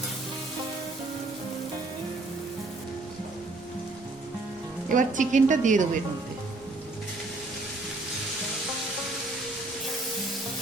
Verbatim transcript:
এবার চিকেনটা দিয়ে দেবো এর মধ্যে।